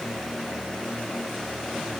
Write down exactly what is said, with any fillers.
(no speech)